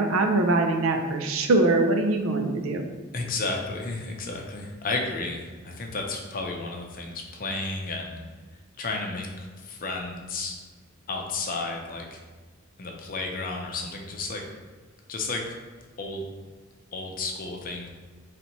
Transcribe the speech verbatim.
I'm reviving that for sure. What are you going to do? Exactly, exactly. I agree. I think that's probably one of the things, playing and trying to make friends outside, like in the playground or something, just like just like old old school thing.